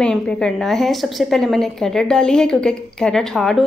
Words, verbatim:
Flame पे करना है। सबसे पहले मैंने कैरेट डाली है क्योंकि कैरेट हार्ड